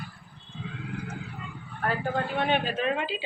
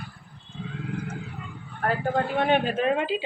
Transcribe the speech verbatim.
আরেকটা বাটি মানে ভেতরের বাটিটা।